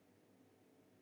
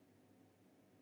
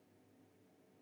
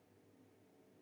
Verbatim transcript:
(no speech)